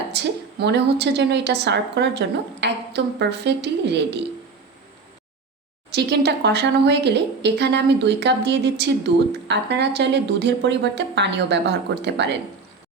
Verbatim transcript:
লাগছে, মনে হচ্ছে যেন এটা সার্ভ করার জন্য একদম পারফেক্টলি রেডি। চিকেনটা কষানো হয়ে গেলে এখানে আমি দুই কাপ দিয়ে দিচ্ছি দুধ। আপনারা চাইলে দুধের পরিবর্তে পানিও ব্যবহার করতে পারেন।